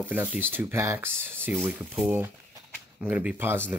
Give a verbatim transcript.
Open up these two packs, see what we can pull. I'm going to be positive